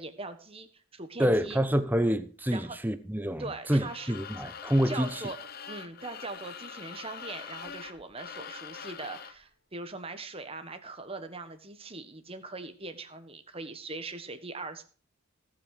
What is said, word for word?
饮料机、薯片对，它机，是可以自己然后去那种对，自己它是去买，通过机器。叫做嗯，再叫做机器人商店，然后就是我们所熟悉的，比如说买水啊、买可乐的那样的机器，已经可以变成你可以随时随地二